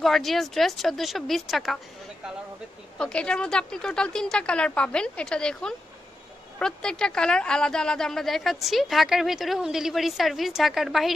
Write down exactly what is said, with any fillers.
Gorgeous dress চোদ্দশো বিশ টাকা। ওকে, এটার মধ্যে আপনি টোটাল তিনটা কালার পাবেন। এটা দেখুন, প্রত্যেকটা কালার আলাদা আলাদা আমরা দেখাচ্ছি। ঢাকার ভিতরে হোম ডেলিভারি সার্ভিস, ঢাকার বাইরে